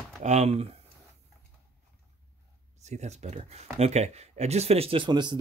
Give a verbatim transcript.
Um, see, that's better. Okay, I just finished this one. This is